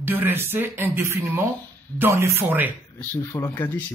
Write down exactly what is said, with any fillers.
de rester indéfiniment dans les forêts.